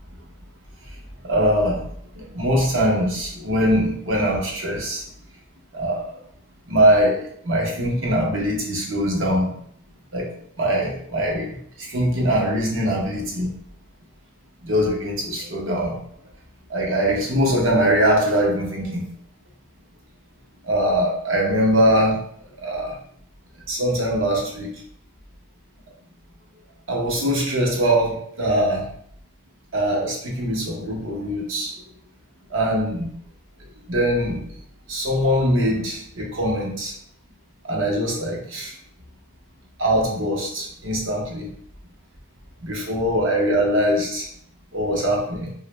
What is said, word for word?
Uh, Most times when when I'm stressed, uh, my my thinking ability slows down. Like my my thinking and reasoning ability just begin to slow down. Like I most of the time I react without even thinking. Uh, I remember uh, sometime last week I was so stressed while uh, uh, speaking with some group of youths, and then someone made a comment, and I just like outburst instantly before I realized what was happening.